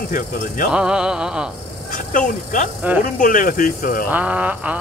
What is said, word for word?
상태였거든요. 아, 아, 아, 아. 갔다 오니까 네. 얼음벌레가 돼 있어요. 아, 아.